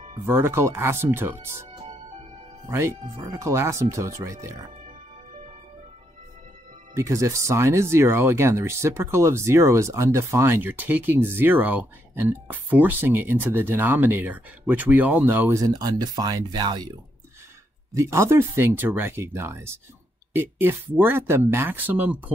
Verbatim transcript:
vertical asymptotes, right? Vertical asymptotes right there. Because if sine is zero, again, the reciprocal of zero is undefined. You're taking zero and forcing it into the denominator, which we all know is an undefined value. The other thing to recognize, if we're at the maximum point